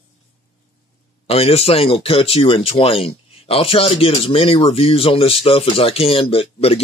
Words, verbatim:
I mean, this thing will cut you in twain. I'll try to get as many reviews on this stuff as I can, but, but again,